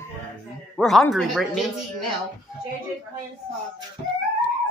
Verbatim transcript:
We're hungry, Brittany. J J's playing soccer.